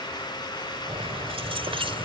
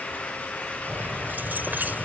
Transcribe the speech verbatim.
(no speech)